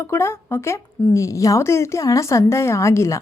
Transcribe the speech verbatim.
ಕೂಡ ಓಕೆ ಯಾವುದೇ ರೀತಿ ಹಣ ಸಂದಾಯ ಆಗಿಲ್ಲ.